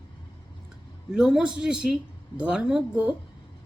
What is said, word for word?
লোমশ ঋষি ধর্মজ্ঞ